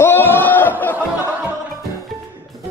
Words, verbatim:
Oh!